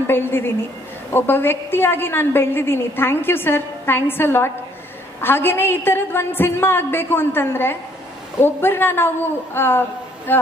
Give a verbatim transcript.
ಬೆಳೆದಿದ್ದೀನಿ, ಒಬ್ಬ ವ್ಯಕ್ತಿಯಾಗಿ ನಾನು ಬೆಳೆದಿದ್ದೀನಿ. Thank you sir, thanks a lot. ಹಾಗೇನೆ ಈ ಥರದ್ದು ಒಂದು ಸಿನಿಮಾ ಆಗಬೇಕು ಅಂತಂದರೆ ಒಬ್ಬರನ್ನ ನಾವು